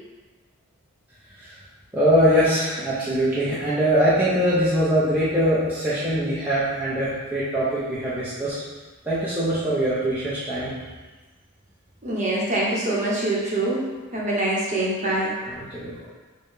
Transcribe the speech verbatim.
Uh, yes, absolutely. And uh, I think uh, this was a great uh, session we have and a great topic we have discussed. Thank you so much for your precious time. Yes, thank you so much, you too. Have a nice day. Bye. You too.